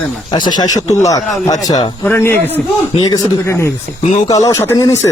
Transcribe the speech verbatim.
আচ্ছা ষাট সত্তর লাখ। আচ্ছা ওরা নিয়ে গেছে নিয়ে গেছে নিয়ে গেছে নৌকা আলাও সাথে নিয়ে নিছে।